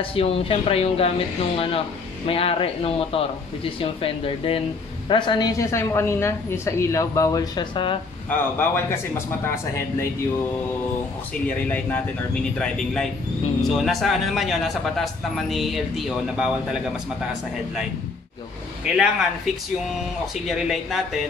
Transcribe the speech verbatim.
Yung syempre yung gamit nung ano, may-ari ng motor, which is yung fender. Then, Ras, ano yung sinasabi mo kanina? Yung sa ilaw, bawal siya sa... Oo, oh, bawal kasi mas mataas sa headlight yung auxiliary light natin or mini driving light. Mm-hmm. So, nasa ano naman yun, nasa batas naman ni L T O na bawal talaga mas mataas sa headlight. Go. Kailangan fix yung auxiliary light natin